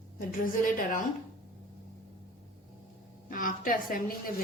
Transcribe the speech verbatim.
drizzle it around. Now after assembling the